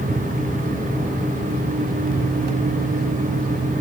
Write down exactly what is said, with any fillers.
(no speech)